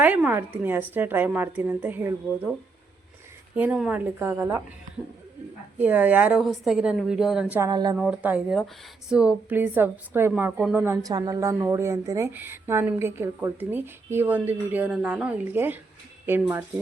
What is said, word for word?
Try ಮಾಡ್ತೀನಿ ಅಷ್ಟೇ, try ಮಾಡ್ತೀನಿ ಅಂತ ಹೇಳ್ಬೋದು. ಏನೂ ಮಾಡಲಿಕ್ಕಾಗಲ್ಲ. ಯಾರೋ ಹೊಸದಾಗಿ ನನ್ನ ವೀಡಿಯೋ ನನ್ನ ಚಾನಲ್ನ ನೋಡ್ತಾ ಇದ್ದೀರೋ, ಸೊ ಪ್ಲೀಸ್ ಸಬ್ಸ್ಕ್ರೈಬ್ ಮಾಡಿಕೊಂಡು ನನ್ನ ಚಾನಲ್ನ ನೋಡಿ ಅಂತಲೇ ನಾನು ನಿಮಗೆ ಕೇಳ್ಕೊಳ್ತೀನಿ. ಈ ಒಂದು ವಿಡಿಯೋನ ನಾನು ಇಲ್ಲಿಗೆ ಎಂಡ್ ಮಾಡ್ತೀನಿ.